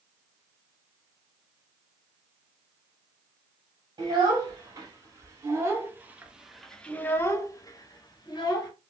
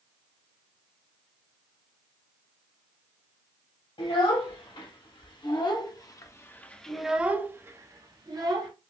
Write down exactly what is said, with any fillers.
No, no, no, no.